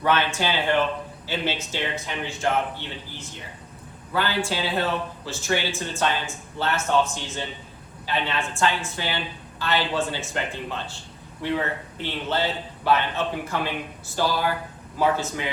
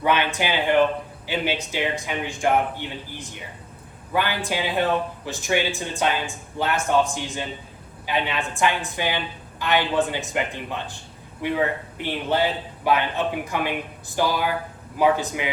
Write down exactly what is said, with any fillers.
Ryan Tannehill, it makes Derrick Henry's job even easier. Ryan Tannehill was traded to the Titans last offseason, and as a Titans fan, I wasn't expecting much. We were being led by an up-and-coming star, Marcus Mariota.